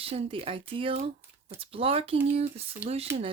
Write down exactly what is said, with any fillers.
The ideal, what's blocking you, the solution,